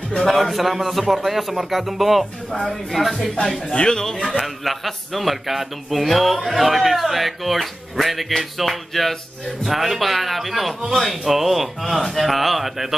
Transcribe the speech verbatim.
Maraming salamat sa suporta niyo sa Markadong Bungo. Yun o, ang lakas no, Markadong Bungo, Boybeats Records, Renegade Soldiers. Ano pang hanapin mo? Oo. Ah, at ito